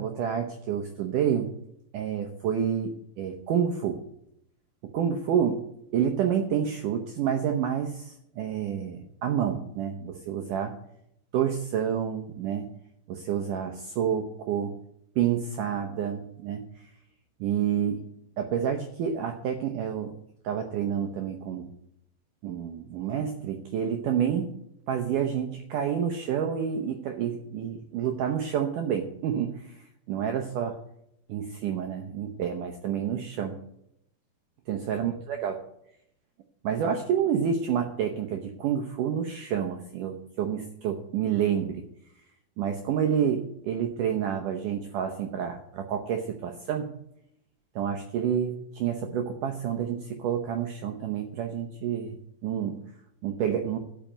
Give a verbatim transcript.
Outra arte que eu estudei é, foi é, Kung Fu. O Kung Fu, ele também tem chutes, mas é mais é, à mão, né? Você usar torção, né? Você usar soco, pinçada, né? E apesar de que a técnica, eu estava treinando também com um, um mestre que ele também fazia a gente cair no chão e, e, e, e lutar no chão também. Não era só em cima, né, em pé, mas também no chão. Então isso era muito legal. Mas eu acho que não existe uma técnica de Kung Fu no chão, assim, eu, que, eu me, que eu me lembre. Mas como ele, ele treinava a gente, fala assim, para qualquer situação, então acho que ele tinha essa preocupação da gente se colocar no chão também, para a gente não, não pegar... Não,